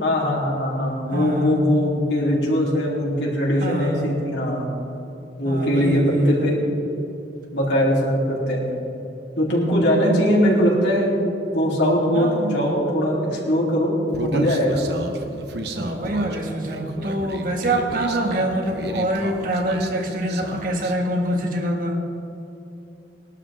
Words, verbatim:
हाँ हाँ हाँ हाँ हाँ, वो वो वो उनके रिचुअल्स है, उनके ट्रेडिशन है ऐसी कि हाँ, वो केले के पत्ते पे बकायदा सर्व करते हैं। तो तुमको जाना चाहिए, मेरे को लगता है। वो साउथ में तुम जाओ, थोड़ा एक्सप्लोर करो, तो मजा Produce आएगा। yourself from the Freesound वही मैं पूछ project रहा था, तो collaborating वैसे आप कहाँ activities कहाँ गए हो, and मतलब creating और programs ट्रैवल and एक्सपीरियंस आपका कैसा celebrations. रहा, कौन कौन सी जगह का?